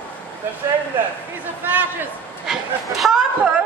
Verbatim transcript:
The shameless. He's a fascist. Papa!